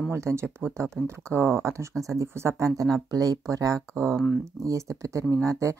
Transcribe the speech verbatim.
mult începută, pentru că atunci când s-a difuzat pe Antena Play părea că este pe terminate.